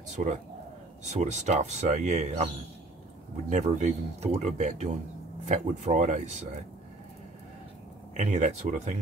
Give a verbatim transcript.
sort of sort of stuff. So yeah, um, would never have even thought about doing Fatwood Fridays. So any of that sort of thing.